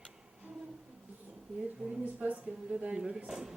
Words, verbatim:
Відповідні списки людей.